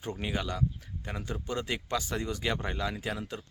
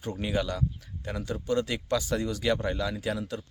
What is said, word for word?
Stroke निघाला. त्यानंतर परत एक पाच सहा दिवस गॅप राहिला आणि त्यानंतर